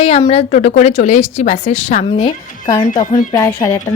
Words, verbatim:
আমরা টোটো করে চলে এসেছি বাসের সামনে, কারণ তখন প্রায় সাড়ে আটটা